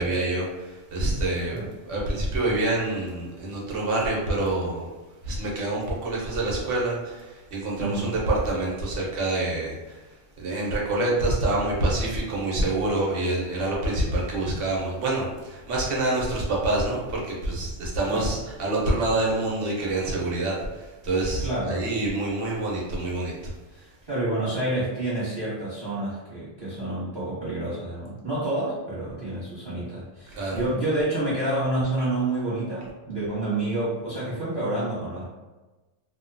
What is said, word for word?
vivía yo. Este, al principio vivía en, en otro barrio, pero me quedaba un poco lejos de la escuela y encontramos un departamento cerca de, de en Recoleta. Estaba muy pacífico, muy seguro, y era lo principal que buscábamos. Bueno, más que nada nuestros papás, ¿no? Porque pues estamos al otro lado del mundo y querían seguridad. Entonces, claro, ahí muy, muy bonito, muy bonito. Claro, y Buenos Aires tiene ciertas zonas que, que son un poco peligrosas, ¿no? No todas, pero tiene sus zonitas. Claro. Yo, yo de hecho me quedaba en una zona no muy bonita de un amigo, o sea que fue empeorando con la